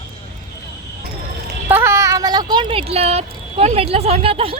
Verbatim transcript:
पहा आम्हाला कोण भेटलं कोण भेटलं सांगा आता.